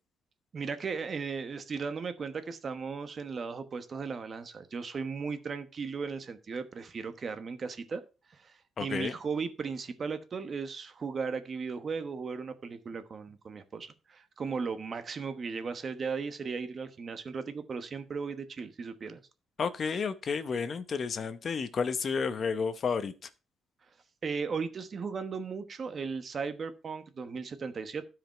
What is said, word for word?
Mira que eh, estoy dándome cuenta que estamos en lados opuestos de la balanza. Yo soy muy tranquilo en el sentido de prefiero quedarme en casita y mi Ok. hobby principal actual es jugar aquí videojuegos, jugar una película con, con mi esposa. Como lo máximo que llego a hacer ya ahí sería ir al gimnasio un ratico, pero siempre voy de chill, si supieras. Ok, ok, bueno, interesante. ¿Y cuál es tu videojuego favorito? Eh, ahorita estoy jugando mucho el Cyberpunk dos mil setenta y siete.